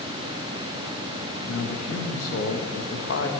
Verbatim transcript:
Now the human soul is the project.